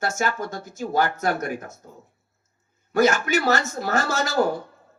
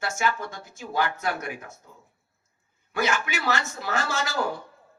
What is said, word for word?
तशा पद्धतीची वाटचाल करीत असतो. मग आपली माणसं महामानव